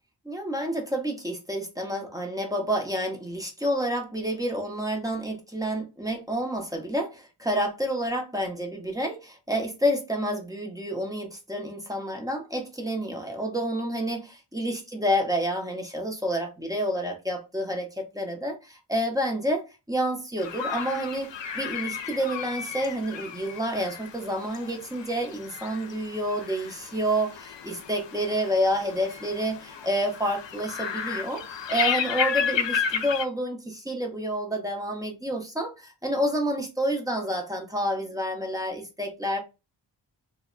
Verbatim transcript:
Ya, bence tabii ki ister istemez anne baba, yani, ilişki olarak bire bir onlardan etkilenmek olmasa bile karakter olarak bence bir birey, eee, ister istemez büyüdüğü, onu yetiştiren insanlardan etkileniyor. E, o da onun, hani, ilişkide veya, hani, şahıs olarak, birey olarak yaptığı hareketlere de, eee, bence yansıyordur. Ama, hani, bir ilişki denilen şey, hani, yıllar, yani, sonuçta zaman geçince insan büyüyor, değişiyor, istekleri veya hedefleri eee, farklılaşabiliyor. Eee, hani, orada da ilişkide olduğun kişiyle bu yolda devam ediyorsan, hani, o zaman, işte, o yüzden zaten taviz vermeler, istekler